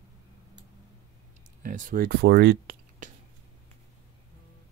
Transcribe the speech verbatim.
Let's wait for it.